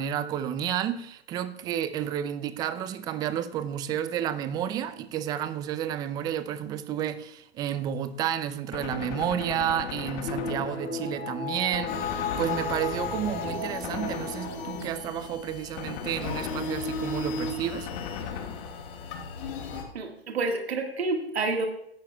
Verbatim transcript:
manera colonial. Creo que el reivindicarlos y cambiarlos por museos de la memoria y que se hagan museos de la memoria. Yo, por ejemplo, estuve en Bogotá, en el Centro de la Memoria, en Santiago de Chile también, pues me pareció como muy interesante. No sé tú que has trabajado precisamente en un espacio así, ¿cómo lo percibes? Pues creo que ha ido